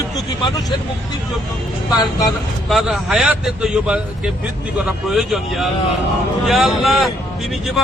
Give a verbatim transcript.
কোটি মানুষের মুক্তির জন্য তার তার হায়াতে তৈয়বাকে বৃদ্ধি করা প্রয়োজন। ইয়া আল্লাহ, ইয়া আল্লাহ তিনি যেভাবে